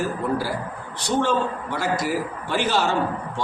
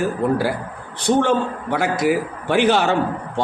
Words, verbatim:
ஒன்று. சூலம் வடக்கு. பரிகாரம்